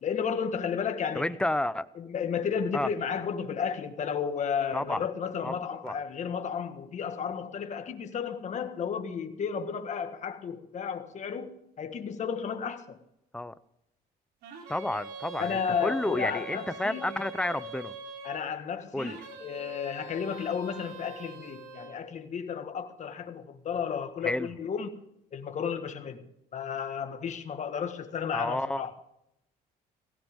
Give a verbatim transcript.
لان برضو انت خلي بالك طب يعني انت الم- الماتيريال بتفرق اه معاك برضو في الاكل. انت لو آه، طبعا جربت مثلا مطعم طبعا. آه، غير مطعم وفي اسعار مختلفه، اكيد بيستخدم خامات، لو هو بيتقي ربنا في في حاجته وفي بتاعه وفي سعره، اكيد بيستخدم خامات احسن. طبعا طبعا طبعا انت كله انا انا يعني عن انت فاهم، اهم نفسي، حاجه تراعي ربنا. انا عن قول لي. نفسي آه، هكلمك الاول مثلا في اكل البيت. يعني اكل البيت انا باكتر حاجه بفضلها لو هاكلها حلو. كل يوم المكرونه البشاميل. ما مفيش، ما بقدرش استغنى عنها اه بصراحه.